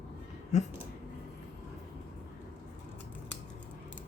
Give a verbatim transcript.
Hı?